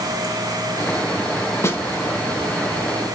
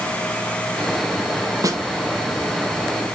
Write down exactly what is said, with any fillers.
(no speech)